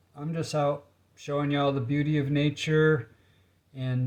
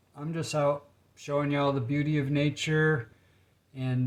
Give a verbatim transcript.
I'm just out showing y'all the beauty of nature and